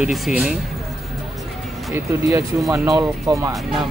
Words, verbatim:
Di sini itu dia cuma nol koma enam.